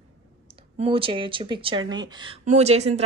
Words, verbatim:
Move చేయొచ్చు పిక్చర్ని. Move చేసిన